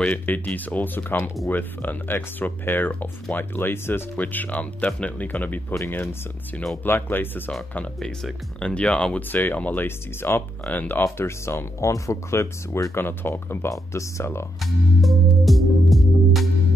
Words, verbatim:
These also come with an extra pair of white laces, which I'm definitely gonna be putting in, since, you know, black laces are kind of basic. And yeah, I would say I'm gonna lace these up, and after some on-foot clips, we're gonna talk about the seller.